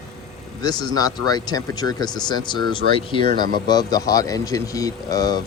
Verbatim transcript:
This is not the right temperature because the sensor is right here and I'm above the hot engine heat of